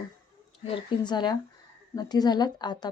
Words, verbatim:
हेअरपिन झाल्या नथी झाल्यात. आता